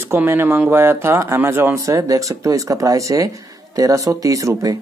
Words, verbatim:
इसको मैंने मंगवाया था अमेजोन से, देख सकते हो इसका प्राइस है तेरह सौ तीस रुपए।